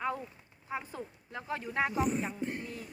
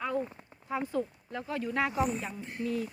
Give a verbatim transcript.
เอาความสุขแล้วก็อยู่หน้ากล้องอย่างมี